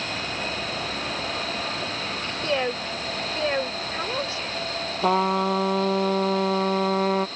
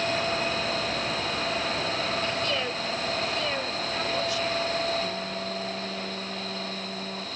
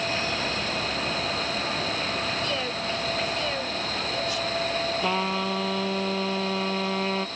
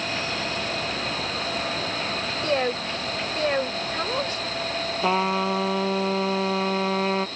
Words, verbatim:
Theo, theo, how much?